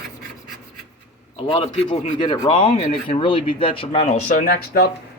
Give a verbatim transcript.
a lot of people can get it wrong, and it can really be detrimental. So next up,